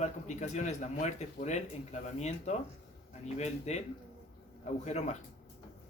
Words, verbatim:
La complicación es la muerte por el enclavamiento a nivel del agujero magno.